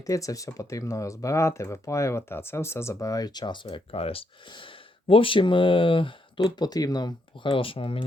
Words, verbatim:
Це все потрібно розбирати, випаювати, а це все забирає часу, як кажеш. В общем, тут потрібно по-хорошому